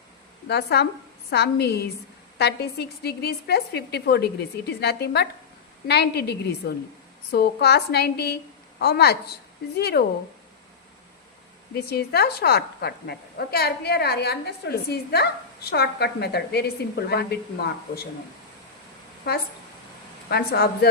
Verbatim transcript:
The sum, sum is thirty-six degrees plus fifty-four degrees. It is nothing but ninety degrees only. So cos ninety, how much? zero. This is the shortcut method. Okay, are clear? Are you understood? This is the shortcut method. Very simple. One bit mark question. First, once observe.